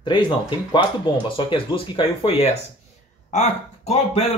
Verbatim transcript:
Três não, tem quatro bombas, só que as duas que caiu foi essa. Ah, qual pedra